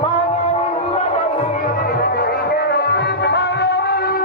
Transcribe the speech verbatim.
(no speech)